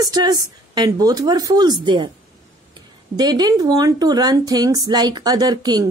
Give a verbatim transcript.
sisters and both were fools there. They didn't want to run things like other kings.